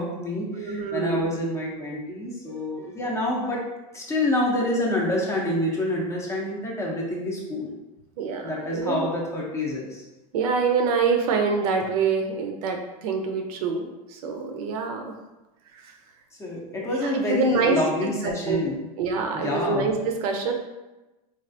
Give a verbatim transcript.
of me when I was in my twenties. So yeah, now but still now there is an understanding, mutual understanding that everything is cool. Yeah, That is how even the thirties is. yeah, even I find that way that thing to be true. So yeah, So it was yeah, a it was a very nice lovely discussion. session. Yeah, it was a Yeah. nice discussion.